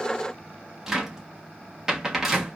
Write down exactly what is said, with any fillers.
(no speech)